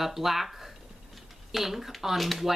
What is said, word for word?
black ink on white